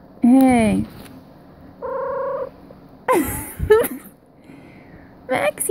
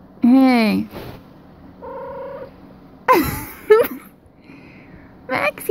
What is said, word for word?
Hey. Maxie.